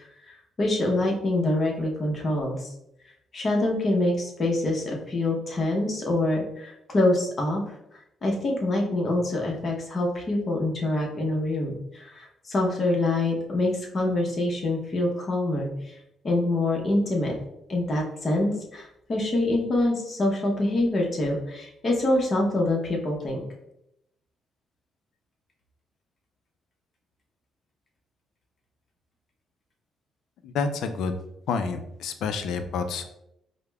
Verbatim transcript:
which lightning directly controls. Shadow can make spaces feel tense or closed off. I think lighting also affects how people interact in a room. Softer light makes conversation feel calmer and more intimate. In that sense, picture influences social behavior too. It's more subtle than people think. That's a good point, especially about